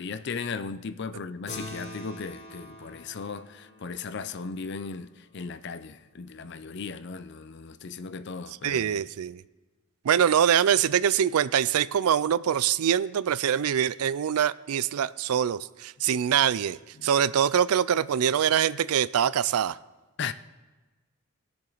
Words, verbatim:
Ellas tienen algún tipo de problema psiquiátrico que, que por eso, por esa razón viven en, en la calle. La mayoría, ¿no? No, no, no estoy diciendo que todos, pero Sí, sí. Bueno, no, déjame decirte que el cincuenta y seis coma uno por ciento prefieren vivir en una isla solos, sin nadie. Sobre todo creo que lo que respondieron era gente que estaba casada.